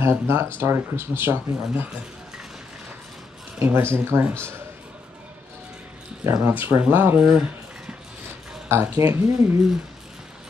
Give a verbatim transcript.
I have not started Christmas shopping or nothing. Anybody see any clearance? Y'all gonna have to scream louder. I can't hear you.